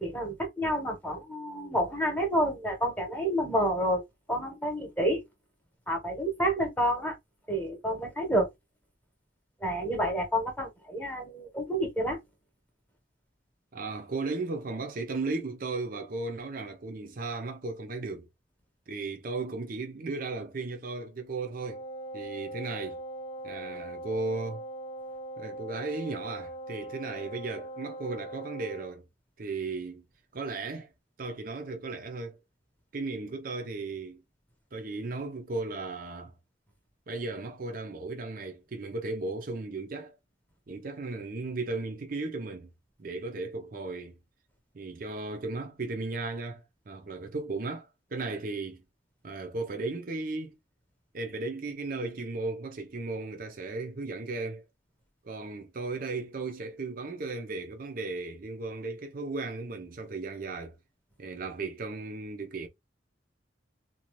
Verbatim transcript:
chỉ cần cách nhau mà khoảng một hai mét thôi là con cảm thấy mờ mờ rồi, con không có nhìn kỹ, họ phải đứng sát bên con á thì con mới thấy được. Là như vậy là con có cần phải uh, uống thuốc gì chưa bác? À, cô đến văn phòng bác sĩ tâm lý của tôi và cô nói rằng là cô nhìn xa, mắt cô không thấy được. Thì tôi cũng chỉ đưa ra lời khuyên cho tôi cho cô thôi. Thì thế này, à, cô cô gái nhỏ à, thì thế này, bây giờ mắt cô đã có vấn đề rồi. Thì có lẽ tôi chỉ nói thôi, có lẽ thôi. Kinh nghiệm của tôi thì tôi chỉ nói với cô là bây giờ mắt cô đang mỏi đang này thì mình có thể bổ sung dưỡng chất, những chất những vitamin thiết yếu cho mình để có thể phục hồi thì cho cho mắt, vitamin A nha, hoặc là cái thuốc bổ mắt. Cái này thì à, cô phải đến cái em phải đến cái cái nơi chuyên môn, bác sĩ chuyên môn người ta sẽ hướng dẫn cho em. Còn tôi ở đây tôi sẽ tư vấn cho em về cái vấn đề liên quan đến cái thói quen của mình sau thời gian dài làm việc trong điều kiện